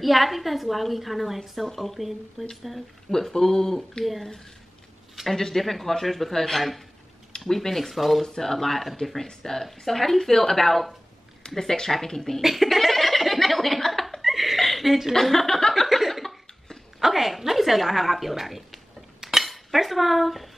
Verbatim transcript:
Yeah, I think that's why we kind of like so open with stuff. With food. Yeah. And just different cultures, because like we've been exposed to a lot of different stuff. So how do you feel about the sex trafficking thing in Atlanta? Okay, let me tell y'all how I feel about it. First of all,